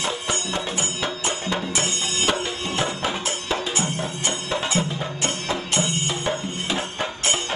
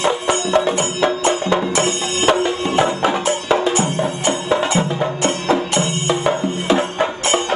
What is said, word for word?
(no speech)